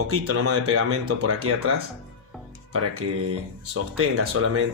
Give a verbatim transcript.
Un poquito nomás de pegamento por aquí atrás para que sostenga solamente